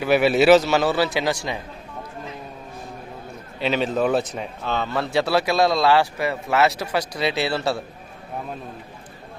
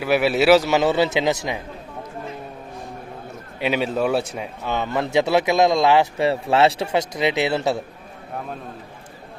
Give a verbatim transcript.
ఇరవై వేలు. ఈరోజు మన ఊరు నుంచి ఎన్ని వచ్చినాయి? ఎనిమిది లోళ్ళు వచ్చినాయి. మన జతలోకి వెళ్ళాలి. లాస్ట్ లాస్ట్ ఫస్ట్ రేట్ ఏది ఉంటుంది?